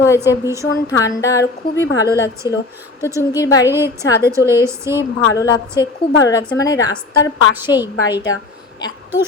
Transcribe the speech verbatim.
হয়েছে, ভীষণ ঠান্ডা আর খুবই ভালো লাগছিল। তো চুমকির বাড়ির ছাদে চলে এসেছি, ভালো লাগছে, খুব ভালো লাগছে। মানে রাস্তার পাশেই বাড়িটা, এত